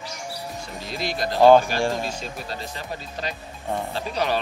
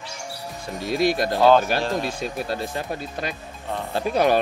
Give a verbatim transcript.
sendiri, kadang oh, tergantung iya. di sirkuit ada siapa di track. Oh. Tapi kalau